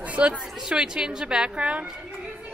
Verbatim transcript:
So let's, should we change the background?